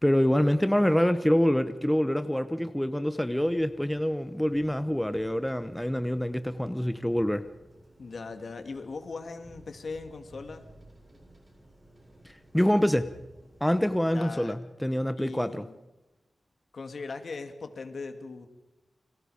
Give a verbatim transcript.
Pero igualmente Marvel Rivals quiero volver, quiero volver a jugar porque jugué cuando salió y después ya no volví más a jugar. Y ahora hay un amigo también que está jugando, entonces quiero volver. Ya, ya. ¿Y vos jugás en P C, en consola? Yo juego en P C. Antes jugaba en ya. consola. Tenía una Play cuatro. ¿Considerás que es potente de tu